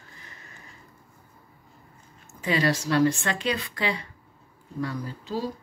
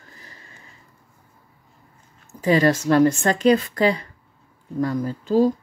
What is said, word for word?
Teraz mamy sakiewkę, mamy tu